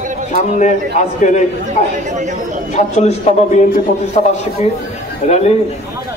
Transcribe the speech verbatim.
সামনে আজকের এই সাতচল্লিশতম বিএনপি প্রতিষ্ঠা বার্ষিকী র্যালি